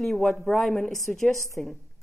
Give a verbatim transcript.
what Bryman is suggesting.